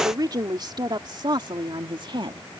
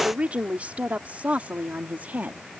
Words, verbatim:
originally stood up saucily on his head.